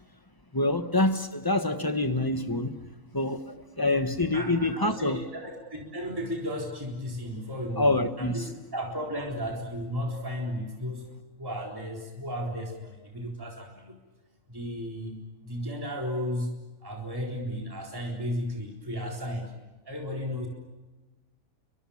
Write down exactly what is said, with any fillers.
Well, that's that's actually a nice one. But um, in the in the part of let me quickly just chip this in before we move all on. right, Now, these please. are problems that you will not find with those who are less, who have less money, the middle class and below. The the gender roles have already been assigned, basically pre-assigned. Everybody knows